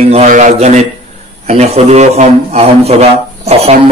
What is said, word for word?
সিংহৰ ৰাজধানীত আমি সদৌ অসম আহোম সভা অসম